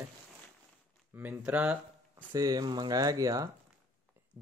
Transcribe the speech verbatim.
मिंत्रा से मंगाया गया